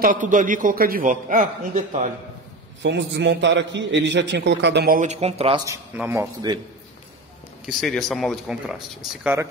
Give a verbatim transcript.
Tá tudo ali e colocar de volta. Ah, um detalhe. Fomos desmontar aqui, ele já tinha colocado a mola de contraste na moto dele. O que seria essa mola de contraste? Esse cara aqui.